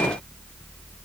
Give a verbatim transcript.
(no speech)